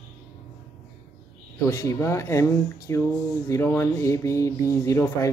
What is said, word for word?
Toshiba M Q zero one A B D zero five